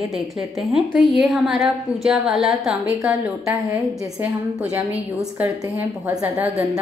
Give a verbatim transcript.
ये देख लेते हैं। तो ये हमारा पूजा वाला तांबे का लोटा है जिसे हम पूजा में यूज करते हैं। बहुत ज्यादा गंदा